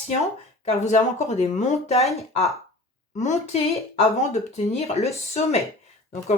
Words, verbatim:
patient car vous avez encore des montagnes à monter avant d'obtenir le sommet. Donc, comme